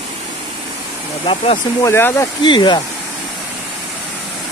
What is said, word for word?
Já dá pra se molhar daqui já.